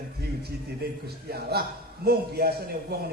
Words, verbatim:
Di uji dening Gusti Allah mung biasane wong